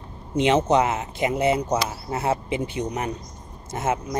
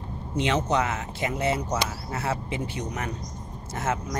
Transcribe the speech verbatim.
เหนียวกว่าแข็งแรงกว่านะครับเป็นผิวมันนะครับไม่